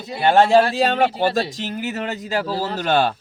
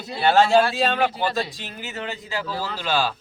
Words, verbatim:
খেলা জাল দিয়ে আমরা কত চিংড়ি ধরেছি দেখো বন্ধুরা।